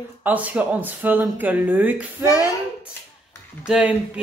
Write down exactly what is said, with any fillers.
Als je ons filmpje leuk vindt, duimpje